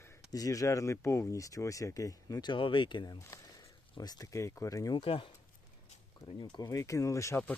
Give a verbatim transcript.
зіжерли повністю. Ось який. Ну цього викинемо. Ось такий коренюка. Коренюку викинули, шапок